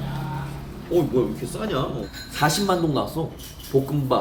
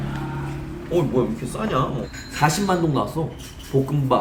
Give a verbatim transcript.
어 뭐야 왜 이렇게 싸냐? 어. 사십만 동 나왔어. 볶음밥,